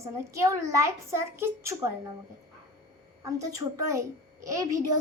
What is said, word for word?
কেউ like share কিচ্ছু করে না আমাকে। আমি তো ছোটই, এই ভিডিও